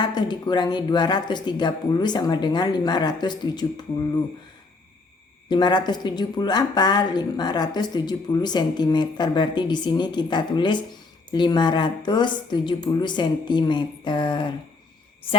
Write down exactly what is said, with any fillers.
satu dikurangi dua ratus tiga puluh sama dengan lima ratus tujuh puluh. lima ratus tujuh puluh apa? lima ratus tujuh puluh sentimeter. Berarti di sini kita tulis lima ratus tujuh puluh sentimeter.